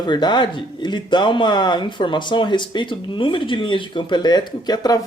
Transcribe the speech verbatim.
Na verdade, ele dá uma informação a respeito do número de linhas de campo elétrico que atravessam